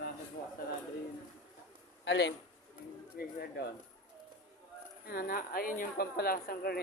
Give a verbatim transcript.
Alin? Yung trigger doon. Ah, na, ayun yung pampalasang